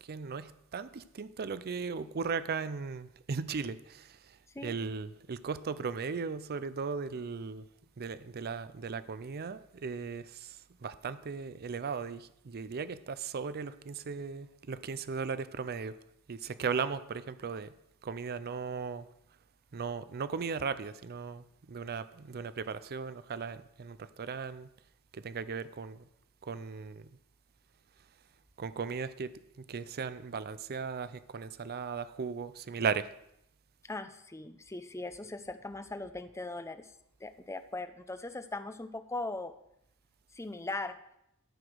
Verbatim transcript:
que no es tan distinto a lo que ocurre acá en, en Chile. Sí. El, el costo promedio, sobre todo del, de, de, la, de la comida, es bastante elevado. Y yo diría que está sobre los quince, los quince dólares promedio. Y si es que hablamos, por ejemplo, de comida no, no, no comida rápida, sino de una, de una preparación, ojalá en, en un restaurante, que tenga que ver con, con, con comidas que, que sean balanceadas, con ensaladas, jugos, similares. Ah, sí, sí, sí, eso se acerca más a los veinte dólares, de, de acuerdo. Entonces estamos un poco similar.